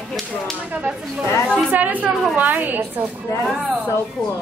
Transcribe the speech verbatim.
Oh my god, that's amazing. She said it's from Hawaii. That's so cool. That's so cool.